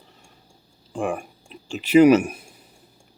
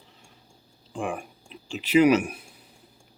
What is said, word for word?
uh, the cumin